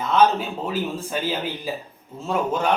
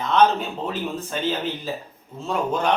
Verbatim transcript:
யாருமே பவுலிங் வந்து சரியாகவே இல்லை. பும்ரா ஒரு ஆள்